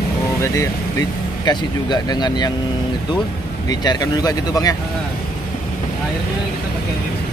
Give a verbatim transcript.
Oh, berarti dikasih juga dengan yang itu, dicairkan juga gitu Bang ya? Nah, airnya kita pakai